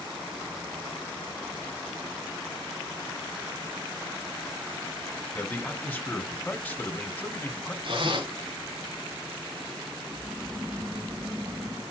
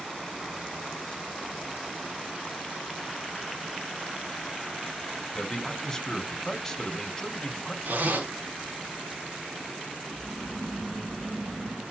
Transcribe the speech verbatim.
And the atmospheric effects that have been attributed to